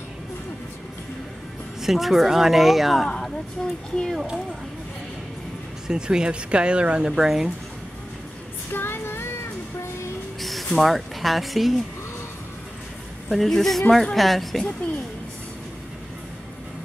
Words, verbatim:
Since oh, we're on a, a uh, that's really cute. Oh, since we have Skylar on the brain. Skylar on the brain. Smart Passy. What is These a Smart Passy? Chippies.